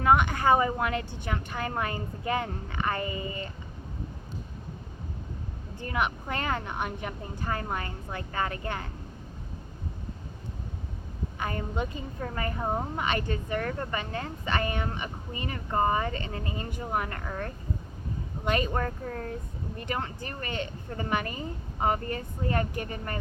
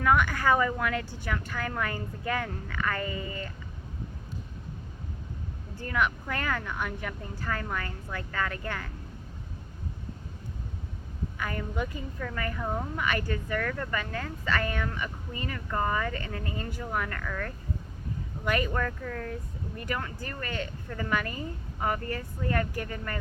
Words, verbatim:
Not how I wanted to jump timelines again. I do not plan on jumping timelines like that again. I am looking for my home. I deserve abundance. I am a queen of God and an angel on earth. Light workers, we don't do it for the money. Obviously, I've given my